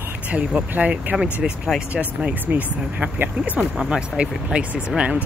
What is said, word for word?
I tell you what, play, coming to this place just makes me so happy. I think it's one of my most favourite places around.